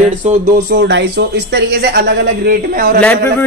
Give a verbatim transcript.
डेढ़ सौ, दो सौ, ढाई सौ, इस तरीके से अलग अलग रेट में और